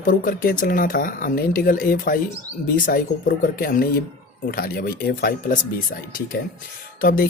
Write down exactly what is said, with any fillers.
Prove करके चलना था हमने, इंटीग्रल ए फाई बी साई को प्रूव करके हमने ये उठा लिया भाई ए फाई प्लस बी साई, ठीक है। तो अब देखिए